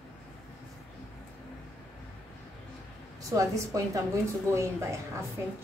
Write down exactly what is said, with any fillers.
So at this point I'm going to go in by half inch.